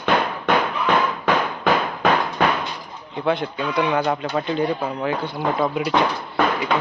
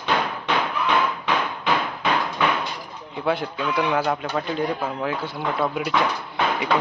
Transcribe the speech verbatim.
हे पाहू शकता मित्रांनो, आज आपल्या पाटील डेअरी फार्मवर एकच नंबर टॉप ब्रीडच्या